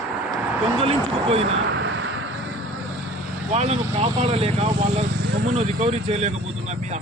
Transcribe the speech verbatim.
దొంగలించుకుపోయినా వాళ్ళను కాపాడలేక వాళ్ళ సొమ్మును రికవరీ చేయలేకపోతున్నా మీ